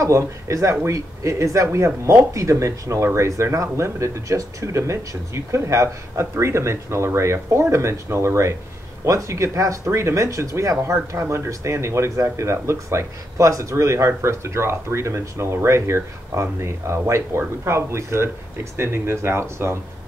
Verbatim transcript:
problem is that we is that we have multi-dimensional arrays. They're not limited to just two dimensions. You could have a three-dimensional array, a four-dimensional array. Once you get past three dimensions, we have a hard time understanding what exactly that looks like. Plus, it's really hard for us to draw a three-dimensional array here on the uh, whiteboard. We probably could, extending this out some.